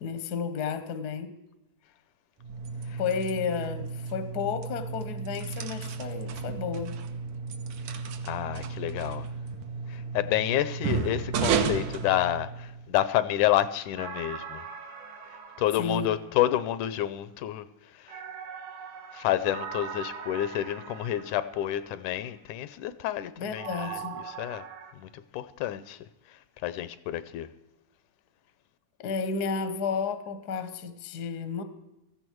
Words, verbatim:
nesse lugar também. Foi, eh, foi pouca convivência, mas foi, foi boa. Ah, que legal. É bem esse esse conceito da, da família latina mesmo. Todo mundo, Sim, todo mundo junto, fazendo todas as coisas, servindo como rede de apoio também. Tem esse detalhe também, verdade. né? Isso é muito importante pra gente por aqui. É, e minha avó, por parte de mãe,